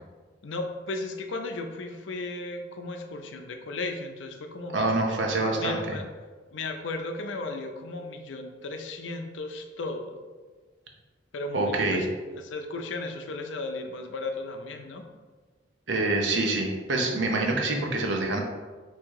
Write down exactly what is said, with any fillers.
No, pues es que cuando yo fui fue como excursión de colegio, entonces fue como Ah, mucho no, fue hace dinero. Me, me, bastante. me acuerdo que me valió como un millón trescientos todo, pero Ok, porque pues esta excursión eso suele salir más barato también, ¿no? eh, sí, sí, pues me imagino que sí, porque se los dejan